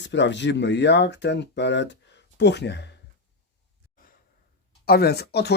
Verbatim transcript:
sprawdzimy, jak ten pelet puchnie. A więc otworzymy.